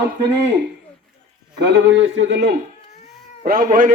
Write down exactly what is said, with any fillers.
కలుగు చేసేదను ప్రభు